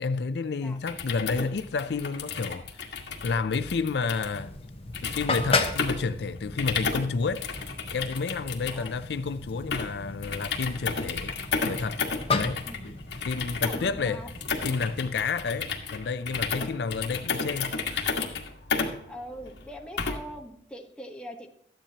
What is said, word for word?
Em thấy Disney Dạ. chắc gần đây nó ít ra phim nó kiểu làm mấy phim mà phim người thật, phim mà chuyển thể từ phim hoạt hình công chúa ấy. Em thấy mấy năm gần đây toàn ra phim công chúa nhưng mà là phim chuyển thể người thật đấy. Phim Bạch Tuyết này, Dạ. phim Nàng Tiên Cá đấy gần đây, nhưng mà cái phim nào gần đây cũng chê. Ừ, thì em biết sao không? Chị chị chị